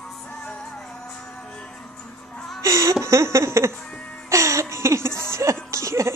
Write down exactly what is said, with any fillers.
You're so cute.